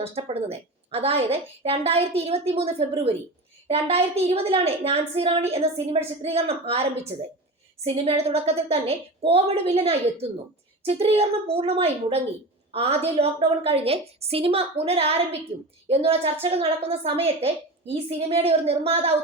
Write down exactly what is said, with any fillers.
നഷ്ടപ്പെടുന്നത്. അതായത് രണ്ടായിരത്തി ഇരുപത്തി മൂന്ന് ഫെബ്രുവരി രണ്ടായിരത്തി ഇരുപതിലാണ് നാൻസി റാണി എന്ന സിനിമയുടെ ചിത്രീകരണം ആരംഭിച്ചത്. സിനിമയുടെ തുടക്കത്തിൽ തന്നെ കോവിഡ് വില്ലനായി എത്തുന്നു. ചിത്രീകരണം പൂർണ്ണമായി മുടങ്ങി. ആദ്യ ലോക്ക്ഡൌൺ കഴിഞ്ഞ് സിനിമ പുനരാരംഭിക്കും എന്നുള്ള ചർച്ചകൾ നടക്കുന്ന സമയത്ത് ഈ സിനിമയുടെ ഒരു നിർമ്മാതാവ്